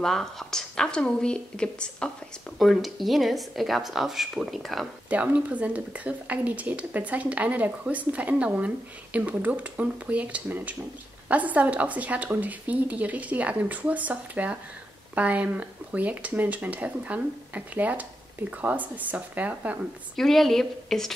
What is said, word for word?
war hot. Aftermovie gibt's auf Facebook. Und jenes gab's auf Sputnika. Der omnipräsente Begriff Agilität bezeichnet eine der größten Veränderungen im Produkt- und Projektmanagement. Was es damit auf sich hat und wie die richtige Agentursoftware beim Projektmanagement helfen kann, erklärt Because Software bei uns. Julia Leeb ist